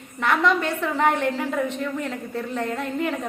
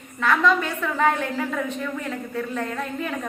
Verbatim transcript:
நான் தான் பேசுகிறேன்னா இல்லை என்னன்ற விஷயமும் எனக்கு தெரியல. ஏன்னா இன்னும் எனக்கு